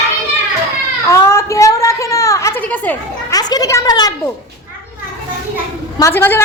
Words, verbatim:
কেউ রাখে না। আচ্ছা ঠিক আছে, আজকে থেকে আমরা রাখবো মাঝে মাঝে।